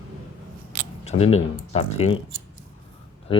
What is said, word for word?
ชั้นที่หนึ่งตัดทิ้งชั้น